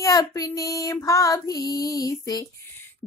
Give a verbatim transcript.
अपने भाभी से।